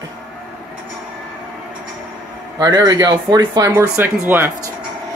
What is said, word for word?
Alright, there we go. forty-five more seconds left.